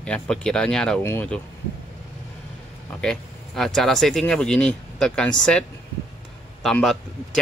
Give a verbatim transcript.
ya, perkiraannya ada ungu itu. Oke, okay. Nah, cara settingnya begini, tekan set, tambah